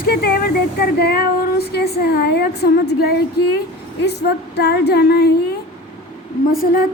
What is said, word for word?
उसके तेवर देखकर गया और उसके सहायक समझ गए कि इस वक्त टाल जाना ही मसला